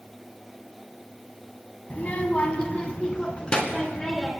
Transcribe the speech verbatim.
No one can speak up to the player.